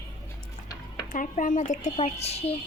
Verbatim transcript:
তারপর আমরা দেখতে পাচ্ছি